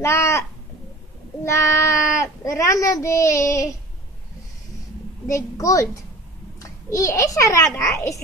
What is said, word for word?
la, la rana de, de Gold. Y esa rana es